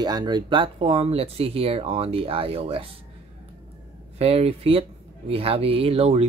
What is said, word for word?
The Android platform, let's see here on the iOS. Fairy Fit, we have a low review.